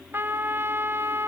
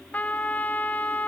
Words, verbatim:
(no speech)